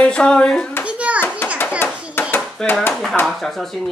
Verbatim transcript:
说。今天我是享受系列。对啊，你好，享受系列。